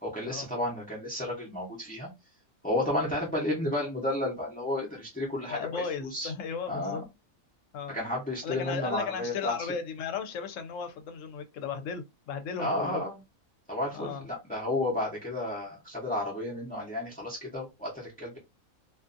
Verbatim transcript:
هو كان لسه اه. طبعا كان لسه الراجل موجود فيها. وهو طبعا انت عارف بقى الابن بقى المدلل بقى اللي هو يقدر يشتري كل حاجه بقى باي بايظ. فلوس. ايوه بالظبط. اه. اه. فكان حابب قال لك يشتري انا منه قال لك انا العربيه هشتري العربيه بتاعته. دي، ما يعرفش يا باشا ان هو واقف قدام جون ويك كده بهدله بهدلهم كلهم. اه. طبعا الفل. اه. لا ده هو بعد كده خد العربيه منه، قال يعني خلاص كده وقتل الكلب